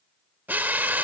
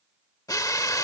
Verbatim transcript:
(no speech)